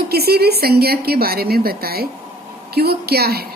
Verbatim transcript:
किसी भी संज्ञा के बारे में बताए कि वो क्या है।